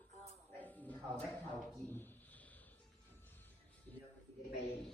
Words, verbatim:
ได้กินข้าวได้ข้าวกินเดี๋ยวไป